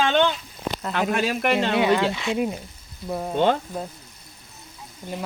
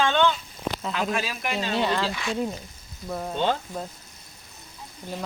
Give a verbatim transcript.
હાલો આ ખાલી એમ કઈ ના હોય છે બસ બસ